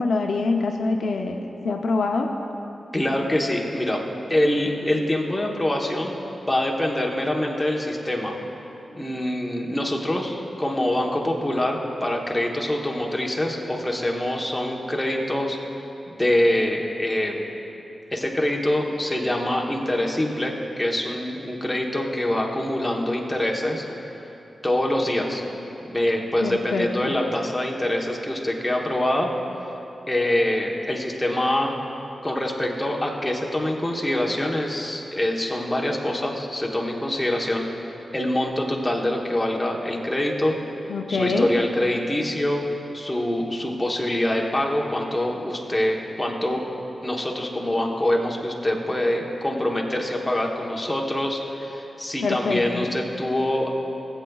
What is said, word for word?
¿Cómo lo haría en caso de que sea aprobado? Claro que sí. Mira, el, el tiempo de aprobación va a depender meramente del sistema. Mm, Nosotros, como Banco Popular, para créditos automotrices, ofrecemos son créditos de... eh, este crédito se llama interés simple, que es un, un crédito que va acumulando intereses todos los días. Eh, pues dependiendo de Perfecto. la tasa de intereses que usted quede aprobada, eh, el sistema con respecto a qué se toma en consideración es, es- son varias cosas. Se toma en consideración el monto total de lo que valga el crédito, Ok. su historial crediticio, su, su posibilidad de pago, cuánto usted, cuánto nosotros como banco vemos que usted puede comprometerse a pagar con nosotros, si también Perfecto. usted tuvo